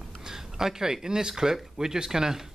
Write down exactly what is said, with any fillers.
Okay, in this clip we're just going to